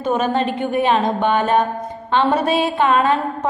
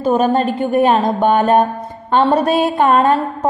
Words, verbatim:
തുറന്നടിക്കുകയാണ് ബാല. അമൃതയെ കാണാൻ